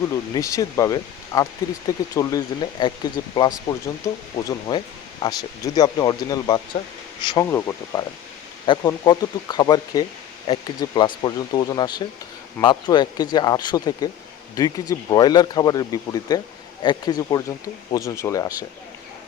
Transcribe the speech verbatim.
গুলো নিশ্চিতভাবে আটত্রিশ থেকে চল্লিশ দিনে এক কেজি প্লাস পর্যন্ত ওজন হয়ে আসে যদি আপনি অরিজিনাল বাচ্চা সংগ্রহ করতে পারেন। এখন কতটুকু খাবার খেয়ে এক কেজি প্লাস পর্যন্ত ওজন আসে? মাত্র এক কেজি আটশো থেকে দুই কেজি ব্রয়লার খাবারের বিপরীতে এক কেজি পর্যন্ত ওজন চলে আসে।